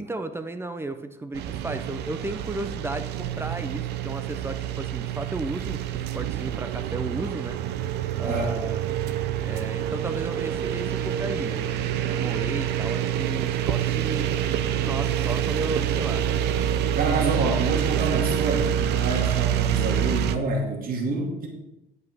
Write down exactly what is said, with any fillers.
Então, eu também não, e eu fui descobrir que faz. Então, eu tenho curiosidade de comprar isso, que é um acessório que, tipo assim, de fato eu uso, um suportezinho pra café eu uso, né? É, é, então talvez eu esse, esse eu compraria. Morrer e tal, acho que pode ser. Nossa, só quando eu, sei lá. Cara, mas ó, eu vou contar uma história. Não é, eu te juro que